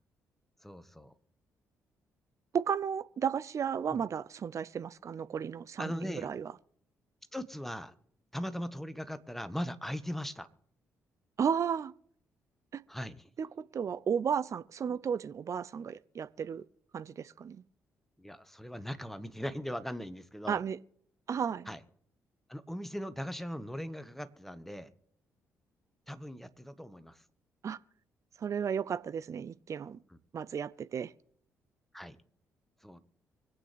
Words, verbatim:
そうそう。他の駄菓子屋はまだ存在してますか？残りのさんにんぐあのね、らいは。一つは、たまたま通りかかったら、まだ開いてました。ああ、え、っはい。てことはおばあさんその当時のおばあさんがややってる感じですかね？いや、それは中は見てないんでわかんないんですけあ、ど、みあ、はい。はい。あの、お店の駄菓子屋ののれんがかかってたんで、多分やってたと思います。あ、それは良かったですね。一軒をうん。まずやってて。はい。そう。